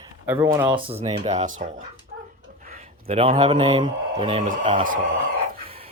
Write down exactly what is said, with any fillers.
Everyone else is named Asshole. If they don't have a name, their name is Asshole.